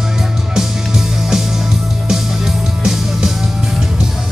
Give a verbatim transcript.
(no speech)